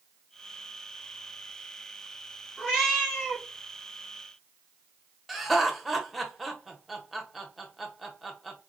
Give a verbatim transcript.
(no speech)